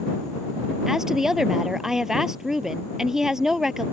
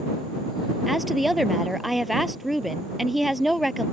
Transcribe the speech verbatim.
As to the other matter, I have asked Reuben, and he has no recollection